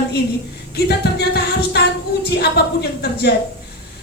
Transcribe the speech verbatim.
ini, kita ternyata harus tahan uji apapun yang terjadi.